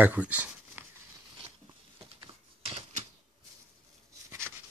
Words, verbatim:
backwards.